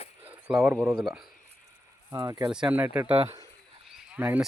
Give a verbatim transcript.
Flower ಬರೋದಿಲ್ಲ. Calcium ನೈಟ್ರೇಟ magnesium